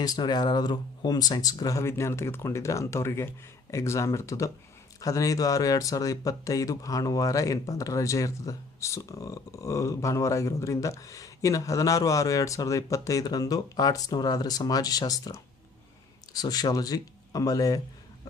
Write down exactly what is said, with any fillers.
ಸೈನ್ಸ್ನವ್ರು ಯಾರಾದರೂ home science ಗೃಹ ವಿಜ್ಞಾನ ತೆಗೆದುಕೊಂಡಿದ್ರೆ ಅಂಥವರಿಗೆ ಎಕ್ಸಾಮ್ ಇರ್ತದೆ. ಹದಿನೈದು ಆರು ಎರಡು ಸಾವಿರದ ಇಪ್ಪತ್ತೈದು ಭಾನುವಾರ ಏನಪ್ಪ ಅಂದ್ರೆ ರಜೆ ಇರ್ತದೆ, ಸು ಭಾನುವಾರ ಆಗಿರೋದ್ರಿಂದ. ಇನ್ನು ಹದಿನಾರು ಆರು ಎರಡು ಸಾವಿರದ ಇಪ್ಪತ್ತೈದರಂದು ಆರ್ಟ್ಸ್ನವರಾದರೆ ಸಮಾಜಶಾಸ್ತ್ರ, ಸೋಷಿಯಾಲಜಿ, ಆಮೇಲೆ